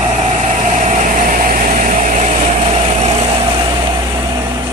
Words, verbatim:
(no speech)